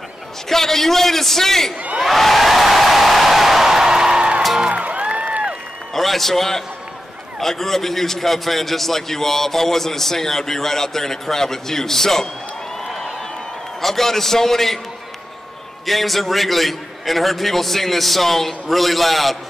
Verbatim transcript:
Chicago, you ready to sing? All right, so I, I grew up a huge Cub fan just like you all. If I wasn't a singer, I'd be right out there in the crowd with you. So, I've gone to so many games at Wrigley and heard people sing this song really loud.